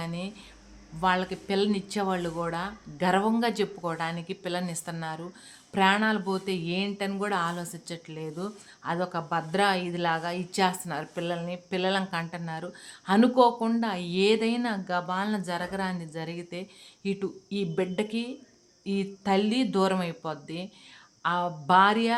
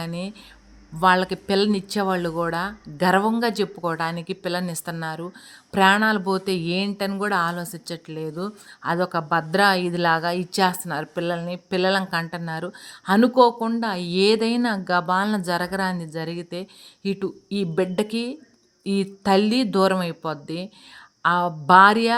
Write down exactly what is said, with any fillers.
కానీ వాళ్ళకి పిల్లనిచ్చేవాళ్ళు కూడా గర్వంగా చెప్పుకోవడానికి పిల్లనిస్తున్నారు. ప్రాణాలు పోతే ఏంటని కూడా ఆలోచించట్లేదు. అదొక భద్ర ఇదిలాగా ఇచ్చేస్తున్నారు పిల్లల్ని, పిల్లలను కంటున్నారు. అనుకోకుండా ఏదైనా గబాలన జరగరాని జరిగితే ఇటు ఈ బిడ్డకి ఈ తల్లి దూరం అయిపోద్ది, ఆ భార్య